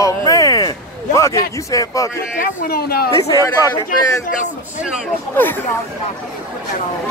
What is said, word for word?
Oh, hey. Man. Yo, fuck that, it. You said fuck it. That one on, uh, he said fuck it. Got some shit on.